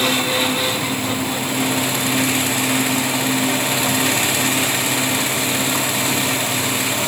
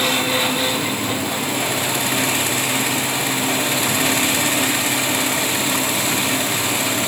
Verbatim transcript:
(no speech)